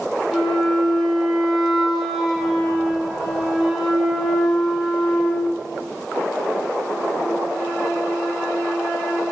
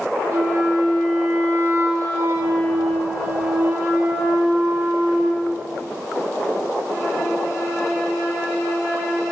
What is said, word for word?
(no speech)